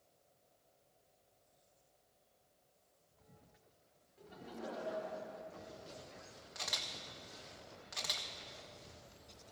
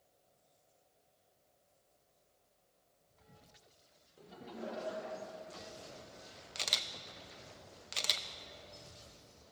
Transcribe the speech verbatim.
(no speech)